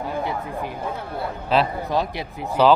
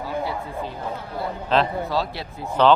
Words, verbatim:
สองเจ็ดสี่สี่ครับฮะสองเจ็ดสี่สี่